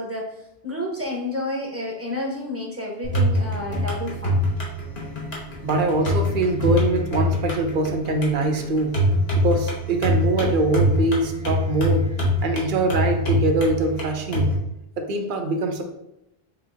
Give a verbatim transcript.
The groups enjoy uh, energy makes everything uh, double fun. But I also feel going with one special person can be nice too because you can move at your own pace, talk more, and enjoy ride together without rushing. A theme park becomes a